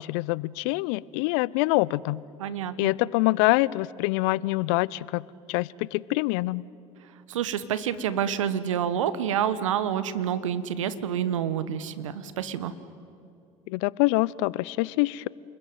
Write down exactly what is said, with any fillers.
через обучение и обмен опытом. И Понятно. это помогает воспринимать неудачи как часть пути к переменам. Слушай, спасибо тебе большое за диалог. Я узнала очень много интересного и нового для себя. Спасибо. Всегда, пожалуйста, обращайся еще.